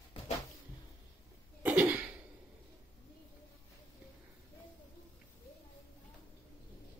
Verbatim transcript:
(no speech)